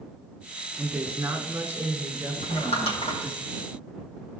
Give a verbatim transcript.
And there's not much in here just now.